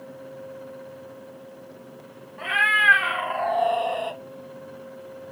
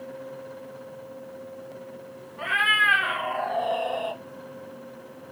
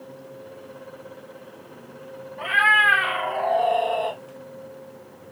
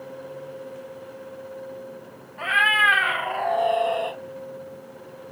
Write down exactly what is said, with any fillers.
(no speech)